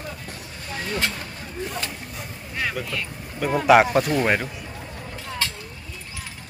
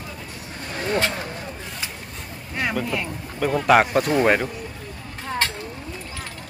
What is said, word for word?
เบิ่งเบิ่งคนตากปลาทูไว้ดู